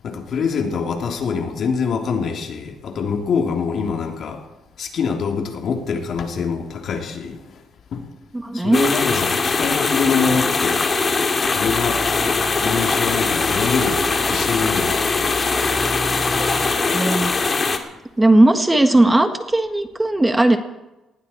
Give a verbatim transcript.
なんかプレゼントは渡そうにも全然わかんないし、あと向こうがもう今なんか好きな道具とか持ってる可能性も高いし、それをなんかさ、期待の自分のものって、それが面白いから何も自信ない。でももしそのアート系に行くんであれ